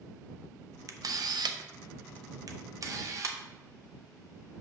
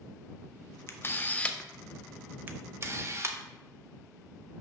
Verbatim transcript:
(no speech)